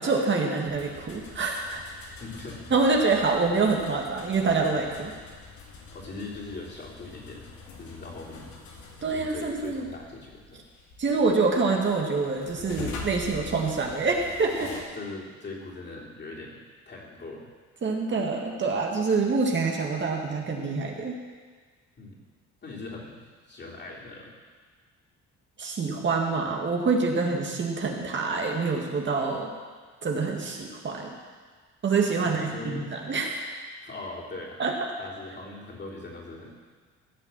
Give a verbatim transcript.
所以我看也男生在那边哭，然后我就觉得好，我没有很夸张，因为大家都在哭。哦，其实就是有小出一点点，就是然后。对呀、啊，甚至。其实我觉得我看完之后，我觉得我就是内心有创伤哎。就是这一部真的有一点太难过了。真的，对啊，就是目前还想不到大家比他更厉害的。嗯，那你是很喜欢爱的？喜欢嘛，我会觉得很心疼他，哎，没有说到真的很喜欢。我最喜欢男生女生。哦，对，但是好像很多女生都是